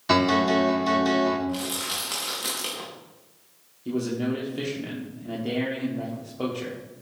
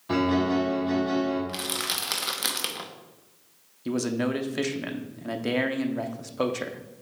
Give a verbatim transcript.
He was a noted fisherman and a daring and reckless poacher.